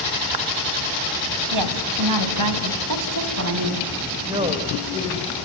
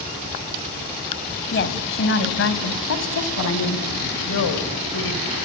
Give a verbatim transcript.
Yes, she nodded brightly. That's just what I mean. No, we...